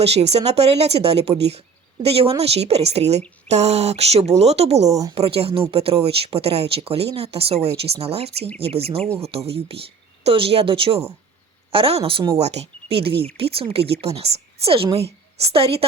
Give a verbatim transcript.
Лишився на переляці, далі побіг, де його наші й перестріли. Так, що було, то було, протягнув Петрович, потираючи коліна та соваючись на лавці, ніби знову готовий у бій. Тож я до чого? Рано сумувати, підвів підсумки дід Панас. Це ж ми, старі та